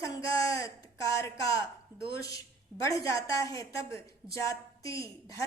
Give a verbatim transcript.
संगतकार का दोष बढ़ जाता है, तब जाति धर्म